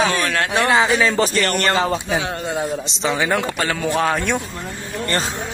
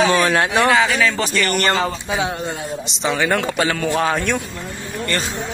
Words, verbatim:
Muna, no? Ay, akin na yung boss king yung... Stang inang kapal ang mukha nyo.